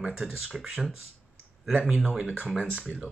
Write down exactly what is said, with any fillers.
meta descriptions? Let me know in the comments below.